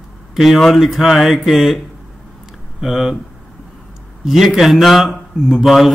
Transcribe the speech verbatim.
कहीं और लिखा है कि ये कहना मुबालगा